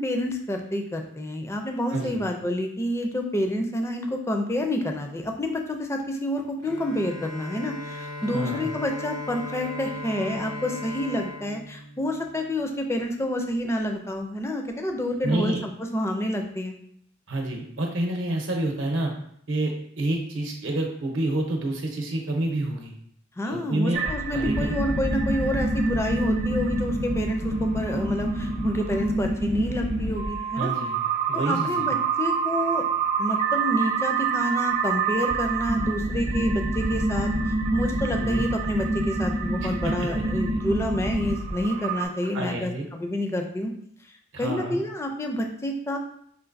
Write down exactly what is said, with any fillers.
Parents करते ही करते हैं। आपने बहुत हाँ सही जी। बात बोली कि ये जो पेरेंट्स हैं ना, इनको कंपेयर नहीं करना चाहिए। अपने बच्चों के साथ किसी और को क्यों कंपेयर करना, है ना? दूसरे का हाँ, बच्चा परफेक्ट है, आपको सही लगता है, हो सकता है कि उसके पेरेंट्स को वो सही ना लगता हो, है ना? कहते हैं ना, दूर के ढोल नहीं सबको सुहावने लगते हैं। हाँ जी, और कहीं न कहीं ऐसा भी होता है ना कि एक चीज़ की अगर खूबी हो तो दूसरी चीज़ की कमी भी होगी। हाँ, अपने हो में सकता है उसमें भी सारी कोई और कोई ना कोई और ऐसी बुराई होती होगी जो उसके पेरेंट्स उसको पर अ, मतलब उनके पेरेंट्स को अच्छी नहीं लगती होगी, है हाँ ना? जी, तो वही चीज़ अपने है। बच्चे को मतलब नीचा दिखाना, कंपेयर करना दूसरे के बच्चे के साथ, मुझे तो लगता है ये तो अपने बच्चे के साथ बहुत बड़ा अ, जुल्म है, ये नहीं करना चाहिए, हाँ मैं जी, तो हाँ ऐसे जी। कभी भी नहीं करती हूँ। कहीं न हाँ, कहीं ना अपने बच्चे का